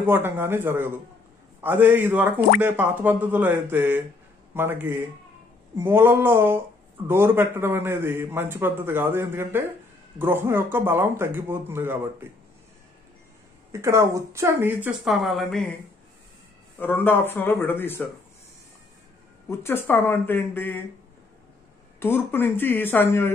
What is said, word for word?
అయిపోవటం కానీ జరగదు. అదే ఇది వరకు ఉండే పాత పద్ధతిలో అయితే మనకి మూలల్లో డోర్ పెట్టడం అనేది మంచి పద్ధతి కాదు, ఎందుకంటే గృహం యొక్క బలం తగ్గిపోతుంది కాబట్టి. ఇక్కడ ఉచ్చ నీచ స్థానాలని రెండో ఆప్షన్లో విడదీశారు. ఉచ్చ స్థానం అంటే ఏంటి? తూర్పు నుంచి ఈశాన్య